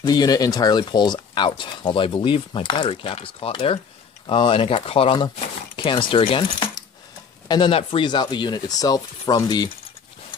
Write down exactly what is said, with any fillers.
the unit entirely pulls out. Although I believe my battery cap is caught there, uh, and it got caught on the canister again. And then that frees out the unit itself from the